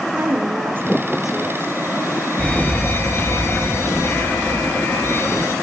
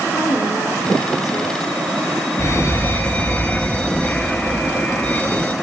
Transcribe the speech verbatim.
Allora, aspetta che